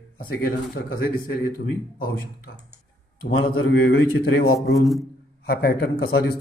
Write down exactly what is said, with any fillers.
असे केल्यानंतर कसे दिसेल हे तुम्ही पाहू शकता। तुम्हाला जर वेगवेगळी चित्रे वापरून हा पॅटर्न कसा दिसतो